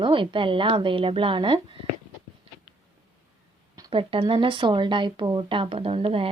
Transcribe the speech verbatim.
ഇപ്പോൾ എല്ലാം അവൈലബിൾ ആണ്. പെട്ടെന്ന് തന്നെ സോൾഡ് ആയി പോകട്ടെ. അപ്പോൾ അതുകൊണ്ട്